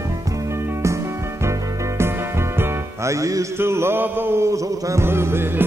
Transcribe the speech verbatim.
I used to love those old time blues.